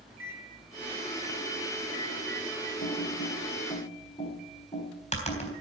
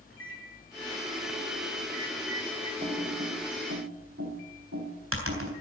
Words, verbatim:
(no speech)